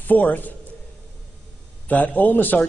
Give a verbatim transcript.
Fourth, that Olmsart